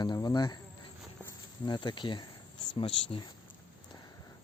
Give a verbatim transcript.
Вони не такі смачні.